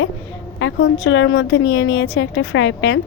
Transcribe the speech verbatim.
এখন চুলার মধ্যে নিয়ে নিয়েছে একটা ফ্রাই প্যান।